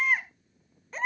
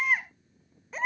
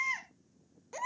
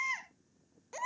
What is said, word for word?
(no speech)